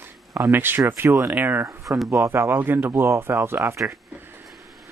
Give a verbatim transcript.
a mixture of fuel and air from the blow-off valve. I'll get into blow-off valves after.